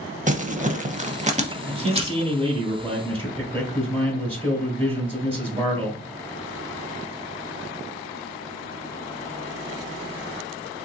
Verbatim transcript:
"I can't see any lady," replied Mister Pickwick, whose mind was filled with visions of Missus Bardell.